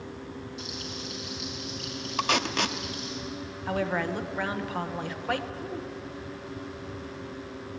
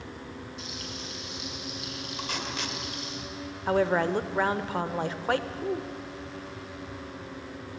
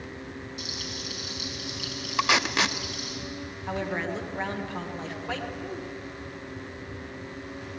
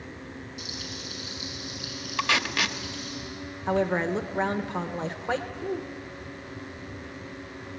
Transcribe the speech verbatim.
However, I look round upon life quite